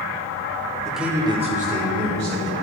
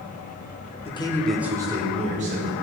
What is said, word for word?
The Katy Bits who stayed near second.